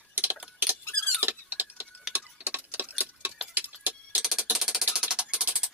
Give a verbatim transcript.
(no speech)